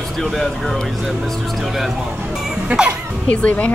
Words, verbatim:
Steele Dad's girl, he's at Mister Steele Dad's mom. He's leaving her.